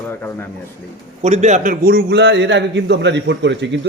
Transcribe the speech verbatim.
কারণে আমি আসলে ফরিদ ভাই আপনার গরুগুলা এর আগে কিন্তু আমরা রিপোর্ট করেছি, কিন্তু